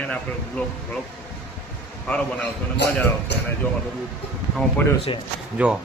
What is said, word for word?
એને આપણે બ્લોગ થોડોક સારો બનાવશો અને મજા આવશે. અને જો બધું આમાં પડ્યો છે જો